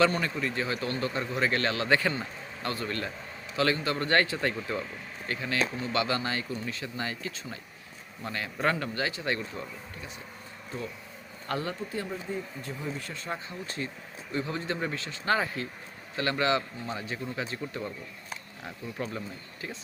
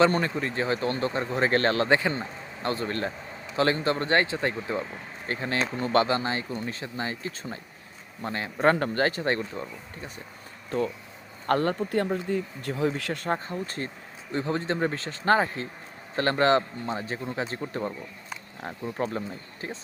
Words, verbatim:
আর মনে করি যে হয়তো অন্ধকার ঘরে গেলে আল্লাহ দেখেন না, নাউজুবিল্লাহ, তাহলে কিন্তু আমরা যা ইচ্ছা তাই করতে পারবো। এখানে কোনো বাধা নাই, কোনো নিষেধ নাই, কিচ্ছু নাই, মানে র্যান্ডাম যা ইচ্ছা তাই করতে পারবো, ঠিক আছে। তো আল্লাহর প্রতি আমরা যদি যেভাবে বিশ্বাস রাখা উচিত ওইভাবে যদি আমরা বিশ্বাস না রাখি তাহলে আমরা মানে যে কোনো কাজই করতে পারবো, কোনো প্রবলেম নাই, ঠিক আছে।